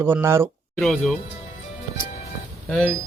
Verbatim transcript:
పాల్గొన్నారు. ఈరోజు